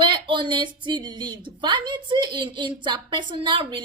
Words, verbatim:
where honesty lived. Vanity in interpersonal relationships.